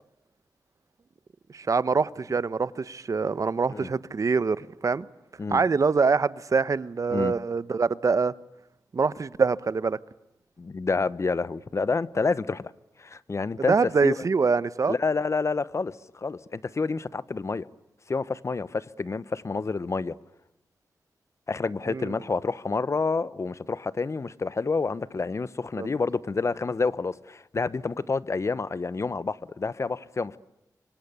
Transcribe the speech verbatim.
مش عارف، ما روحتش يعني ما روحتش ما انا ما روحتش مم. حتت كتير غير فاهم. مم. عادي لو زي اي حد الساحل، مم. آه، ده غردقه. ما روحتش دهب خلي بالك. دهب يا لهوي، لا ده انت لازم تروح ده. يعني انت انسى دهب زي سيوه. سيوه يعني صح. لا لا لا لا لا خالص خالص، انت سيوه دي مش هتعتب الميه. سيوه ما فيهاش ميه، ما فيهاش استجمام، ما فيهاش مناظر الميه. اخرك بحيره مم. الملح، وهتروحها مره ومش هتروحها تاني ومش هتبقى حلوه، وعندك العيون السخنه دي وبرضه بتنزلها خمس دقايق وخلاص. دهب دي انت ممكن تقعد ايام ع- يعني يوم على البحر. دهب فيها بحر، سيوه ما